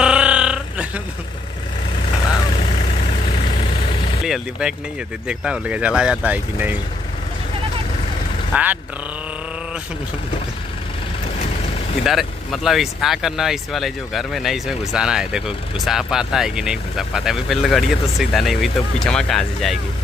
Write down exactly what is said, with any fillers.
जल्दी पैक नहीं होते, देखता हूँ लेके चला जाता है कि नहीं। इधर मतलब इस आ करना इस वाले जो घर में नहीं, इसमें घुसाना है। देखो घुसा पाता है कि नहीं घुसा पाता है। अभी पहले गाड़ी है तो सीधा नहीं हुई तो पीछे कहाँ से जाएगी।